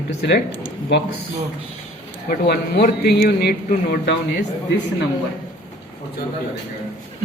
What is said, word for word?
to select box. But one more thing you need to note down is this number.